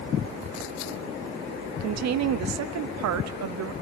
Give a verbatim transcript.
containing the second part of the